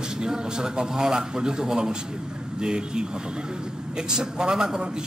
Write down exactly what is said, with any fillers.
মুশকিল, ওর সাথে কথা হওয়ার আগ পর্যন্ত বলা মুশকিল যে কি ঘটনা। একসেপ্ট করা না করার কিছু